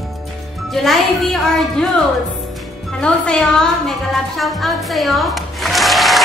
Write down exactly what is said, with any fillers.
July V R Jules. Hello sa'yo. Mega love shoutout sa'yo.